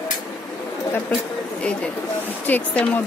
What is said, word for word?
তারপর এই যে চেক্সের মধ্যে